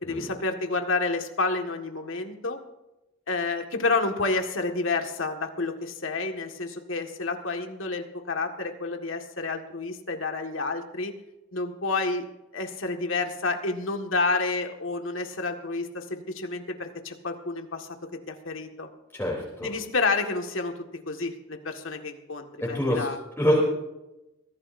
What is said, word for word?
Che devi saperti guardare le spalle in ogni momento, ehm, che però non puoi essere diversa da quello che sei, nel senso che se la tua indole, il tuo carattere è quello di essere altruista e dare agli altri, non puoi essere diversa e non dare o non essere altruista semplicemente perché c'è qualcuno in passato che ti ha ferito. Devi Certo. sperare che non siano tutti così, le persone che incontri, E tu lo s mettila lo